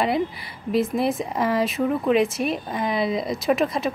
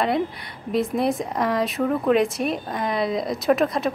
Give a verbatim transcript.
পারেন। বিজনেস শুরু করেছি ছোটোখাটো